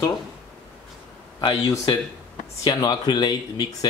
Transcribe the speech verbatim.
So I used cyanoacrylate mixed